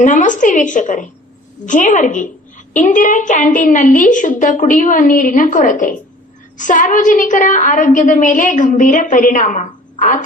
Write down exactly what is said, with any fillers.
ನಮಸ್ತೆ ವೀಕ್ಷಕರೇ. ಜೇವರ್ಗಿ ಇಂದಿರಾ ಕ್ಯಾಂಟೀನ್ನಲ್ಲಿ ಶುದ್ಧ ಕುಡಿಯುವ ನೀರಿನ ಕೊರತೆ, ಸಾರ್ವಜನಿಕರ ಆರೋಗ್ಯದ ಮೇಲೆ ಗಂಭೀರ ಪರಿಣಾಮ.